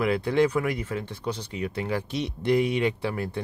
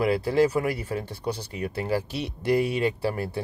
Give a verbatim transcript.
número de teléfono y diferentes cosas que yo tenga aquí directamente